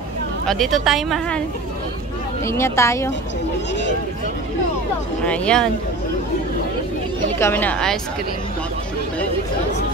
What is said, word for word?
O, dito tayo, mahal. Linya tayo. Ayan. Bili kami ng ice cream.